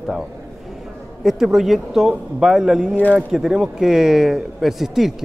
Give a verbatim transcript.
Este proyecto va en la línea que tenemos que persistir,